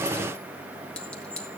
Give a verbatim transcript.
(no speech)